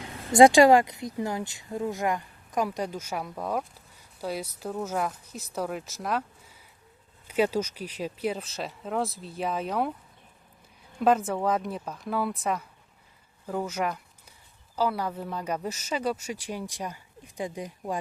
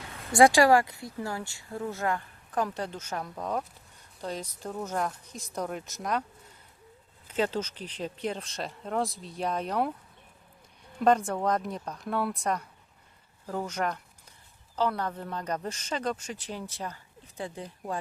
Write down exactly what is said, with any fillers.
Zaczęła kwitnąć róża Comte du Chambord. To jest róża historyczna. Kwiatuszki się pierwsze rozwijają. Bardzo ładnie pachnąca róża. Ona wymaga wyższego przycięcia i wtedy ładnie